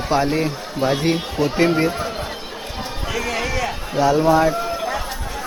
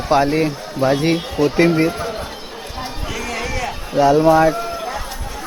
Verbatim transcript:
पाले भाजी, कोथिंबीर, लाल माठ,